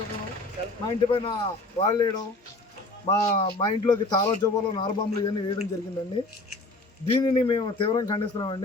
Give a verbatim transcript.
మా ఇంటి పైన వాళ్ళు వేయడం, మా మా ఇంట్లోకి తాళ జోబులో నారబాంబులు ఇవన్నీ వేయడం జరిగిందండి. దీనిని మేము తీవ్రంగా ఖండిస్తున్నామండి.